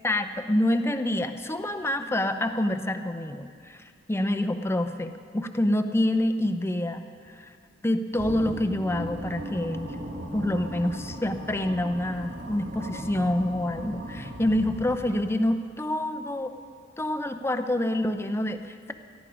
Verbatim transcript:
Exacto, no entendía. Su mamá fue a, a conversar conmigo. Y ella me dijo, profe, usted no tiene idea de todo lo que yo hago para que él por lo menos se aprenda una, una exposición o algo. Y ella me dijo, profe, yo lleno todo, todo el cuarto de él, lo lleno de...